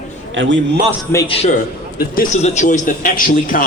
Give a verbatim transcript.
And we must make sure that this is a choice that actually counts.